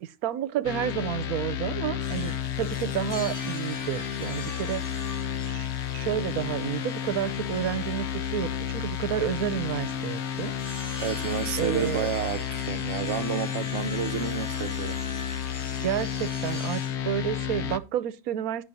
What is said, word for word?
İstanbul tabii her zaman zordu ama, hani, tabii ki daha iyiydi. Yani bir kere şöyle daha iyiydi, bu kadar çok öğrenci nüfusu yoktu çünkü bu kadar özel üniversite yoktu. Evet, üniversite sayıları Eee bayağı arttı şu an ya. Random apartmanlara özel üniversite yapıyorlar. Gerçekten artık böyle şey, bakkal üstü üniversite